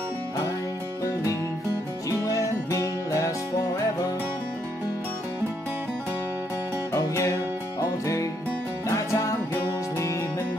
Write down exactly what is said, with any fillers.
I believe that you and me last forever. Oh yeah, all day, nighttime hills leave me